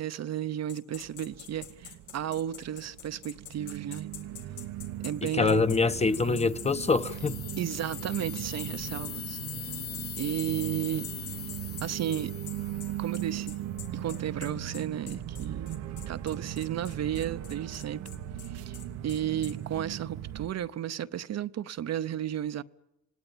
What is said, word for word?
essas religiões e perceber que é, há outras perspectivas, né? É bem... E que elas me aceitam do jeito que eu sou. Exatamente, sem ressalvas. E, assim, como eu disse, e contei pra você, né, que catolicismo na veia desde sempre. E com essa ruptura eu comecei a pesquisar um pouco sobre as religiões